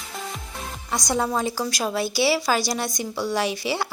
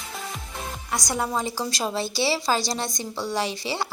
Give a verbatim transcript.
আসসালামু আলাইকুম সবাইকে, ফারজানা সিম্পল লাইফে